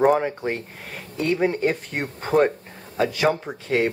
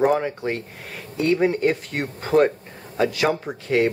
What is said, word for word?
Ironically, even if you put a jumper cable